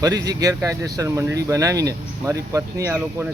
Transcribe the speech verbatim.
ફરીથી ગેરકાયદેસર મંડળી બનાવીને મારી પત્ની આ લોકોને